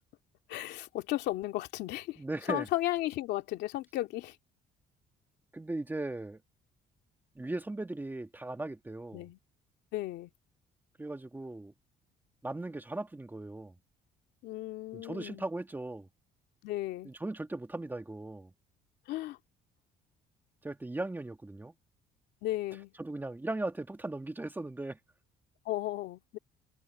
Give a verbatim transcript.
어쩔 수 없는 것 같은데. 네. 성 성향이신 것 같은데 성격이. 근데 이제 위에 선배들이 다 안 하겠대요. 네. 네. 그래 가지고 남는 게 저 하나뿐인 거예요. 저도 음. 싫다고 했죠. 네. 저는 절대 못합니다 이거. 제가 그때 이 학년이었거든요. 네. 저도 그냥 일 학년한테 "폭탄 넘기죠." 했었는데 어어어 네.